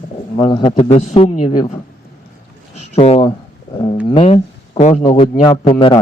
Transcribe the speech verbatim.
можна сказати, без сумнівів, що ми кожного дня помираємо.